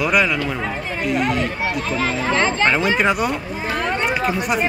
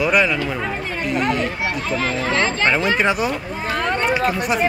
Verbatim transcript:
Ahora es la número uno y, y como para un entrenador es que es muy fácil.